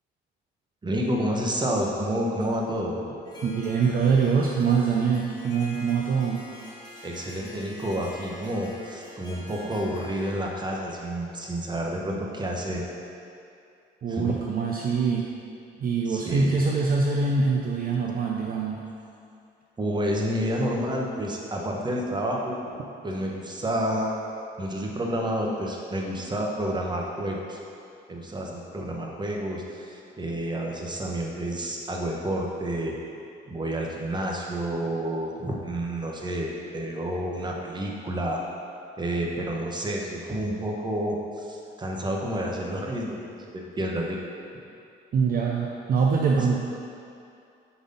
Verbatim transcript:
Nico, ¿cómo has estado? ¿Cómo, cómo va todo? Bien, brother, ¿y vos cómo vas, Daniel? ¿Cómo, cómo va todo? Excelente, Nico. Aquí como, como un poco aburrido en la casa, sin, sin saber de pronto qué hacer. Uy, ¿cómo así? ¿Y vos qué, qué Sí, sueles hacer en, en tu día normal, digamos? pues en mi vida normal, pues aparte del trabajo, pues me gusta, como yo soy programador, pues me gusta programar juegos. Me gusta bastante programar juegos. Eh, a veces también pues hago deporte, voy al gimnasio, mm, no sé, me veo una película, eh, pero no sé, estoy como un poco cansado como de hacer lo mismo. No sé si me entiendas, Nico. Ya, no, pues de pronto,